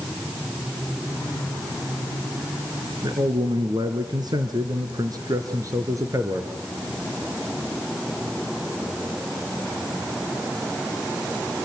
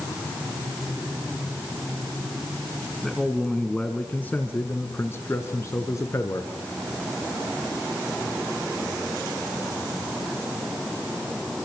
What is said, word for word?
The old woman gladly consented, and the prince dressed himself as a peddler.